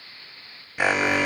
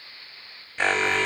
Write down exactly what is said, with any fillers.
(no speech)